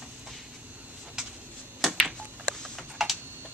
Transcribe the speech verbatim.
(no speech)